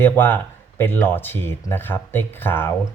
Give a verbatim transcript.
เรียกว่าเป็นหลอดฉีดนะครับเต็กขาว